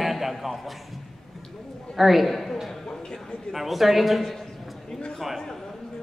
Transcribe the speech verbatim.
Hand down conflict. All right. All right, we'll starting with Kyle.